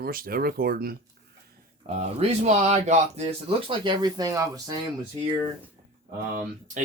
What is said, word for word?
We're still recording. Uh, reason why I got this, it looks like everything I was saying was here. Um,